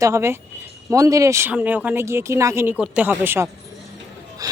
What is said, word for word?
করতে হবে মন্দিরের সামনে, ওখানে গিয়ে কিনাকিনি করতে হবে সব।